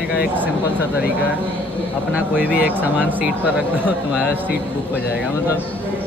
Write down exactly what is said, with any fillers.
का एक सिंपल सा तरीका है, अपना कोई भी एक सामान सीट पर रख दो, तुम्हारा सीट बुक हो जाएगा। मतलब